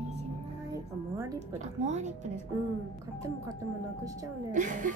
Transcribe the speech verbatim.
しない。あ、モアリップだ。モアリップですか。うん、買っても買ってもなくしちゃうんだよね。